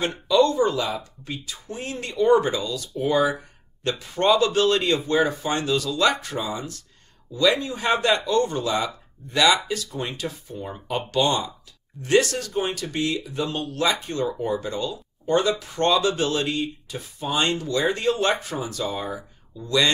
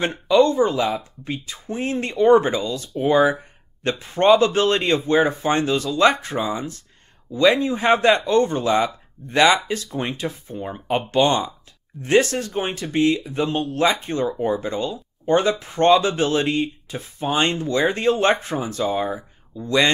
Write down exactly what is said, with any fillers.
an overlap between the orbitals, or the probability of where to find those electrons, when you have that overlap, that is going to form a bond. This is going to be the molecular orbital, or the probability to find where the electrons are when